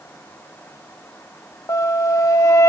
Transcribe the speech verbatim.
(no speech)